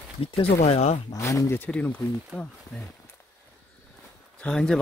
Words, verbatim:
밑에서 봐야 많은 게 체리는 보이니까. 네. 자, 이제